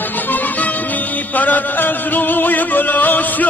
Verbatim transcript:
میپرد از روی گل